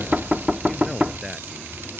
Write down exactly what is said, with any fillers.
You know what that means.